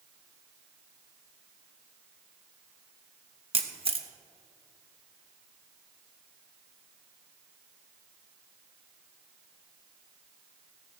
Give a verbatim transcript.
(no speech)